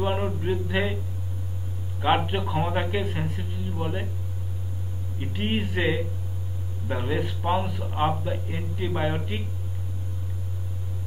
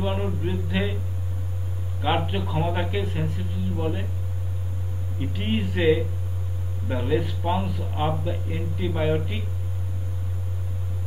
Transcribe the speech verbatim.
জীবাণুর বিরুদ্ধে কার্যক্ষমতাকে সেন্সিটিভিটি বলে। It is a the response of the antibiotic